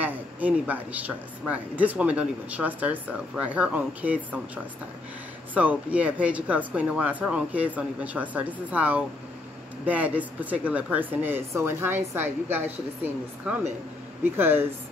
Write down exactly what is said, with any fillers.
had anybody's trust, right? This woman don't even trust herself, right? Her own kids don't trust her. So, yeah, Page of Cups, Queen of Wands, her own kids don't even trust her. This is how bad this particular person is. So, in hindsight, you guys should have seen this coming, because